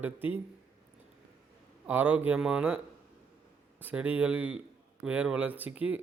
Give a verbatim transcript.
படுத்தி ஆரோக்கியமான செடிகளில் வேர் வளர்ச்சிக்கு